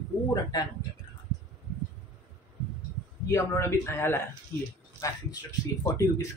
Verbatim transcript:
पूरा टैन हो गया मेरा हाथ। ये हम लोगों ने अभी नया लाया, ये मैसिंग स्ट्रिप्स, ये फोर्टी रुपीज़